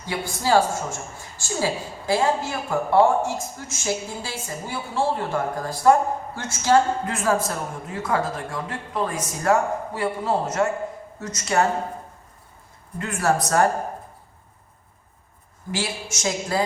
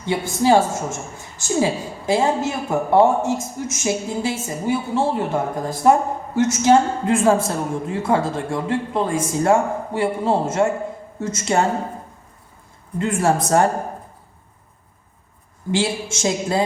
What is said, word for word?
yapısını yazmış olacağım. Şimdi eğer bir yapı A X üç şeklindeyse bu yapı ne oluyordu arkadaşlar? Üçgen düzlemsel oluyordu. Yukarıda da gördük. Dolayısıyla bu yapı ne olacak? Üçgen düzlemsel bir şekle